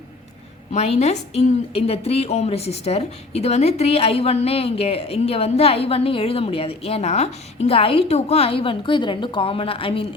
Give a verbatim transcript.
Minus இங் இந்த three ohm resistor. இது வந்து த்ரீ ஐ ஒன்னே இங்கே இங்கே வந்து ஐ ஒன்னு எழுத முடியாது, ஏன்னா இங்கே ஐ டூக்கும் ஐ ஒன்னுக்கும் இது ரெண்டும் காமனாக ஐ மீன்